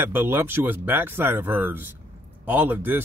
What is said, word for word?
That voluptuous backside of hers. All of this